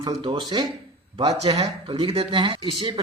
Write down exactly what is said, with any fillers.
फल दो से वाज्य है। तो लिख देते हैं इसी